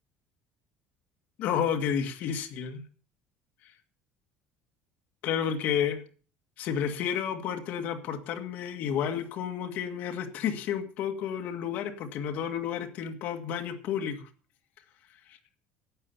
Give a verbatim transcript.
No, qué difícil. Claro, porque si prefiero poder teletransportarme, igual como que me restringe un poco los lugares, porque no todos los lugares tienen pa- baños públicos.